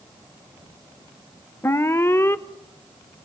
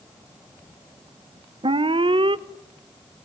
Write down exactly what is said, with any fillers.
(no speech)